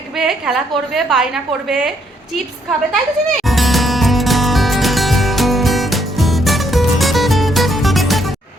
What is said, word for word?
দেখবে, খেলা করবে, বায়না করবে, চিপস খাবে, তাই তো চিনি?